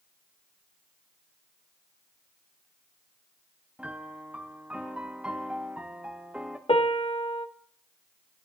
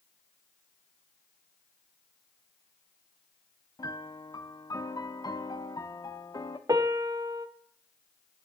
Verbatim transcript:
(no speech)